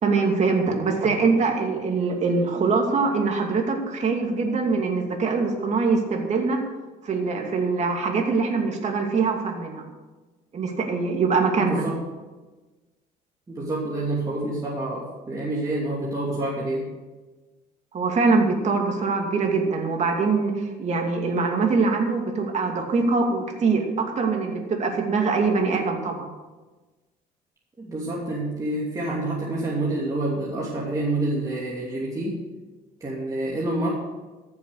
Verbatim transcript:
تمام فهمتك، بس انت ال ال الخلاصة ان حضرتك خايف جدا من ان الذكاء الاصطناعي يستبدلنا في ال في الحاجات اللي احنا بنشتغل فيها وفاهمينها، ان يست- يبقى مكاننا. بالظبط. بالظبط، ده اللي مخوفني الصراحة في الأيام الجاية، إن هو بيتطور بسرعة كبيرة. هو فعلا بيتطور بسرعة كبيرة جدا، وبعدين يعني المعلومات اللي عنده بتبقى دقيقة وكتير اكتر من اللي بتبقى في دماغ اي بني ادم طبعا. بالظبط. أنت في عند حضرتك مثلا الموديل اللي هو الأشهر حاليا، موديل آه، جي بي تي. كان آه، إيلون ماسك